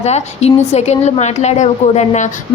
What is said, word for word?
ఇన్ని సెకండ్లు మాట్లాడావు కూడా